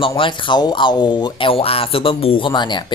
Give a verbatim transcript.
มองว่าเขาเอา แอล อาร์ Super Blue เข้ามาเนี่ย